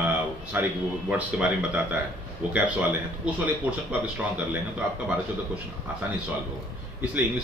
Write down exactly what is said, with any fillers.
सारे वर्ड्स के बारे में बताता है, वो कैप्स वाले हैं, तो उस वाले पोर्शन को आप स्ट्रॉन्ग कर लेंगे तो आपका बारह चौदह क्वेश्चन आसानी सॉल्व होगा। इसलिए इंग्लिश